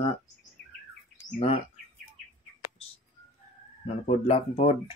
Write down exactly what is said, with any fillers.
na na na pod lak pod